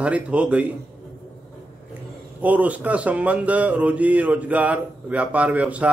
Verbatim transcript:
निर्धारित हो गई और उसका संबंध रोजी रोजगार, व्यापार, व्यवसाय